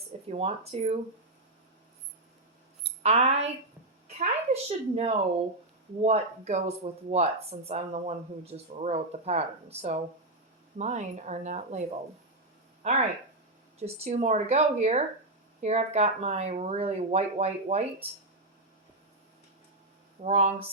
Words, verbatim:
if you want to. I kind of should know what goes with what since I'm the one who just wrote the pattern. So mine are not labeled. All right, just two more to go here. Here I've got my really white, white, white. Wrong